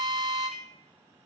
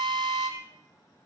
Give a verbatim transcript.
(no speech)